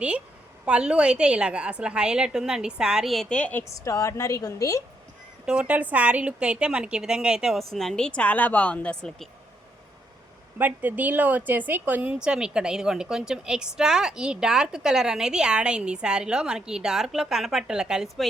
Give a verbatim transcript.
పళ్ళు అయితే ఇలాగా అసలు హైలైట్ ఉందండి. శారీ అయితే ఎక్స్ట్రాడినరీగా ఉంది. టోటల్ శారీ లుక్ అయితే మనకి ఈ విధంగా అయితే వస్తుందండి. చాలా బాగుంది అసలుకి. బట్ దీనిలో వచ్చేసి కొంచెం ఇక్కడ ఇదిగోండి కొంచెం ఎక్స్ట్రా ఈ డార్క్ కలర్ అనేది యాడ్ అయింది ఈ శారీలో. మనకి ఈ డార్క్లో కనపట్టాల కలిసిపోయి